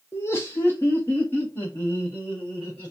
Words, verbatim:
(no speech)